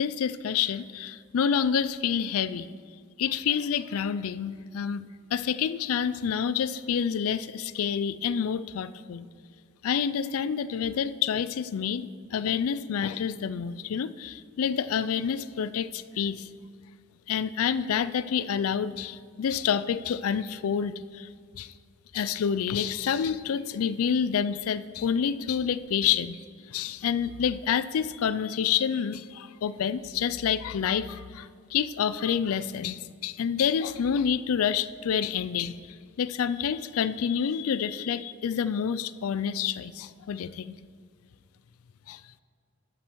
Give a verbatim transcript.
This discussion no longer feels heavy. It feels like grounding. Um, a second chance now just feels less scary and more thoughtful. I understand that whether choice is made, awareness matters the most, you know, like the awareness protects peace. And I'm glad that we allowed this topic to unfold uh, slowly. Like some truths reveal themselves only through like patience. And like as this conversation opens, just like life keeps offering lessons, and there is no need to rush to an ending. Like sometimes continuing to reflect is the most honest choice. What do you think?